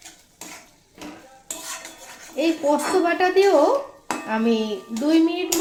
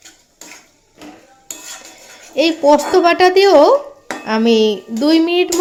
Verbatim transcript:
এই পোস্ত বাটা দিয়েও আমি দুই মিনিট